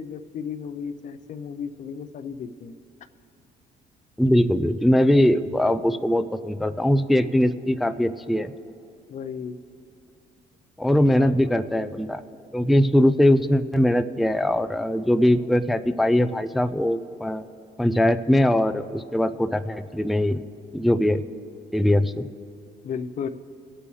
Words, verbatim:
Web series हो गई चाहे ऐसे मूवीज हो गई वो सारी देखी है। बिल्कुल बिल्कुल, मैं भी अब उसको बहुत पसंद करता हूँ, उसकी एक्टिंग इसकी काफी अच्छी है। वही। और वो मेहनत भी करता है बंदा, क्योंकि शुरू से ही उसने मेहनत किया है, और अ, जो भी ख्याति पाई है भाई साहब, वो अ, पंचायत में और उसके बाद कोटा फैक्ट्री में ही, जो भी है, एबीएफ से। बिल्कुल।